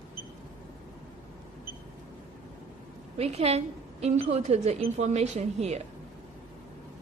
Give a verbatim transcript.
We can input the information here.